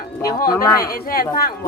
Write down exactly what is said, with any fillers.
เดี๋ยวโหไปให้ไอ้แซ่บพัง